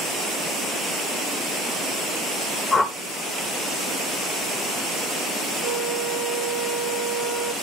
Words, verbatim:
(no speech)